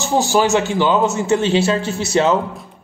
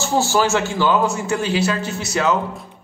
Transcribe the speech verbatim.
funções aqui novas de inteligência artificial